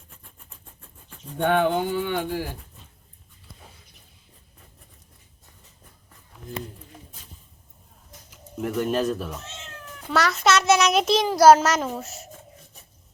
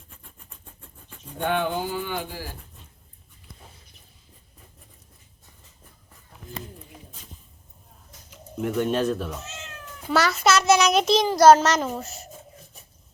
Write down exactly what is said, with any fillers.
Dawang mga natin eh. মাছ কাটতে লাগে তিনজন মানুষ।